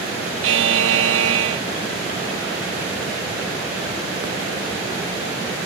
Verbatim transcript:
(no speech)